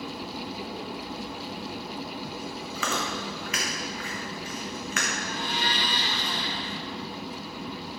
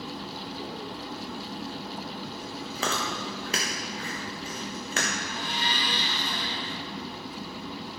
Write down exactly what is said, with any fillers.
(no speech)